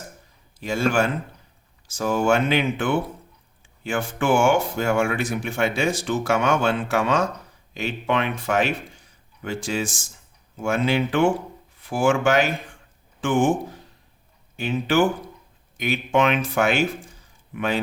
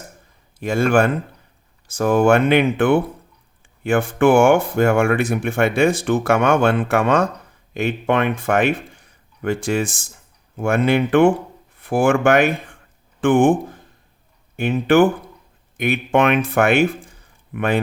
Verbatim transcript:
L one. So one into F two of, we have already simplified this, two comma one comma eight point five, which is one into four by two into eight point five minus